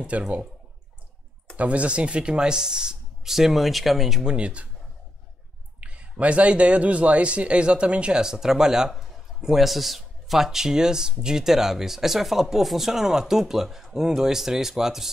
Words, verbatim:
interval. Talvez assim fique mais semanticamente bonito. Mas a ideia do slice é exatamente essa, trabalhar com essas fatias de iteráveis. Aí você vai falar, pô, funciona numa tupla? um, dois, três, quatro,